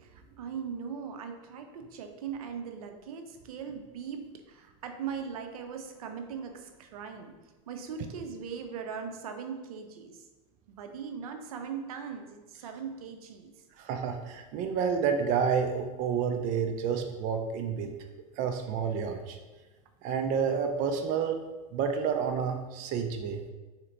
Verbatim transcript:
I know. I tried to check in and the luggage scale beeped at my like I was committing a crime. My suitcase weighed around seven kgs. Buddy, not seven tons, it's seven kgs. Meanwhile, that guy over there just walked in with a small yacht and uh, a personal butler on a Segway.